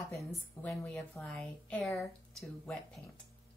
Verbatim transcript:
happens when we apply air to wet paint.